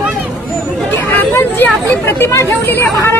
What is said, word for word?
जी आपली प्रतिमा ठेवलेली आहे.